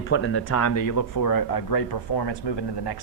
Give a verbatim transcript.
putting in the time that you look for a, a great performance moving to the next